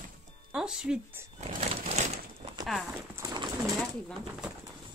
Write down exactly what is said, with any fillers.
Ensuite, ah, il arrive, hein.